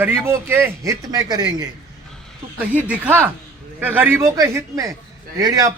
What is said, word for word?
गरीबों के हित में करेंगे। तो कहीं दिखा कि गरीबों के हित में रेडिया